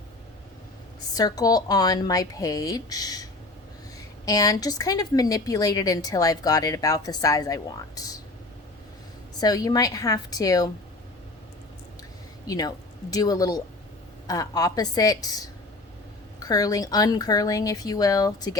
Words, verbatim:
circle on my page and just kind of manipulate it until I've got it about the size I want. So you might have to, you know, do a little uh, opposite curling, uncurling, if you will, to get